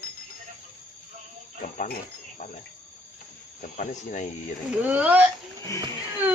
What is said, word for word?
Gampang ya, panas. Gampang sih naik.